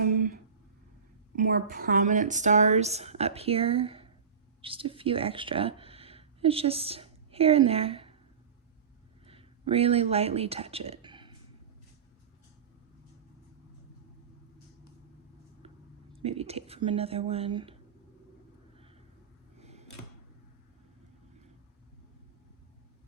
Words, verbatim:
some more prominent stars up here. Just a few extra. It's just here and there. Really lightly touch it. Maybe take from another one.